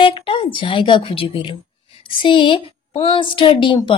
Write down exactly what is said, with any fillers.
একটা জায়গা খুঁজে পেল। সে পাঁচটা ডিম